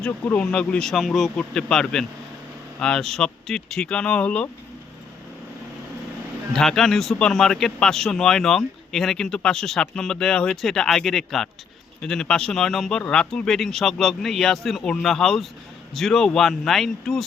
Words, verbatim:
যোগ করে ওড়নাগুলি সংগ্রহ করতে পারবেন। আর শপটির ঠিকানা হলো ঢাকা নিউ সুপার মার্কেট পাঁচশো নয় নং। এখানে কিন্তু পাঁচশো সাত নম্বর দেওয়া হয়েছে, এটা আগের এক কাঠ, এই জন্য পাঁচশো নয় নম্বর। রাতুল বেডিং সংলগ্নে ইয়াসিন ওড়না house zero one nine two